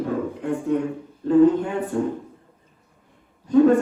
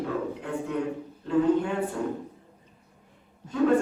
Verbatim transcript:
as did Louis Hansen. He was